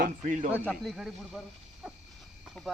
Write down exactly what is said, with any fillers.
Field only.